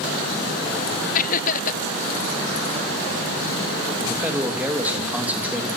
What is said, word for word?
The Federal Garrison concentrated